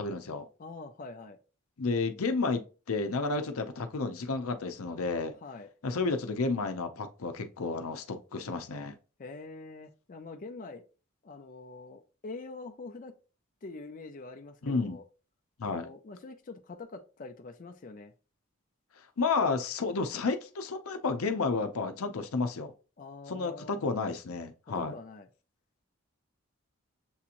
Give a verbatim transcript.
けるんですよ。ああ、はいはい。で、玄米ってなかなかちょっとやっぱ炊くのに時間かかったりするので、はい。そういう意味ではちょっと玄米のパックは結構あのストックしてますね。へえ。まあ、玄米、あのー栄養が豊富だっていうイメージはありますうん。けど、あはい。の、まあ、正直ちょっと硬かったりとかしますよね。まあ、そう、でも最近のそんなやっぱ玄米はやっぱちゃんとしてますよ。あそんな硬くはないですね。あ、硬くははない。